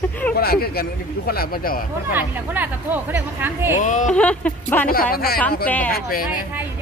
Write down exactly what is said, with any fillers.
โคราชเรียกกันดูโคราชมาเจ้าอ่ะโคราชนี่แหละโคราชตะโพกเขาเรียกมะขามเทศบ้านนี่ใครมะขามแปร